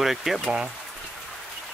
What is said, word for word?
Por aqui é bom.